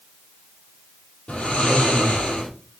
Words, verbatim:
(no speech)